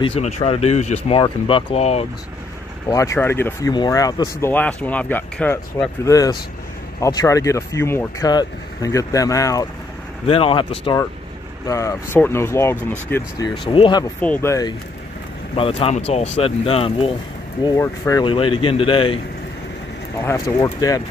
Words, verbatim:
He's going to try to do is just mark and buck logs while I try to get a few more out. This is the last one I've got cut, so after this I'll try to get a few more cut and get them out. Then I'll have to start uh, sorting those logs on the skid steer. So we'll have a full day by the time it's all said and done. We'll we'll work fairly late again today. I'll have to work that